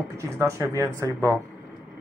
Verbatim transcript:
kupić ich znacznie więcej, bo